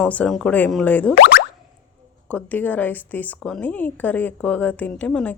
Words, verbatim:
అవసరం కూడా ఏం లేదు. కొద్దిగా రైస్ తీసుకొని కర్రీ ఎక్కువగా తింటే మనకి